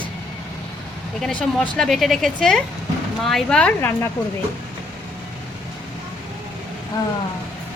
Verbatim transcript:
এখানে সব মশলা বেটে রেখেছে মা, এবার রান্না করবে।